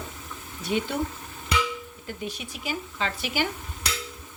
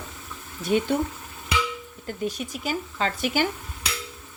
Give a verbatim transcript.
যেহেতু এটা দেশি চিকেন, হাড় চিকেন,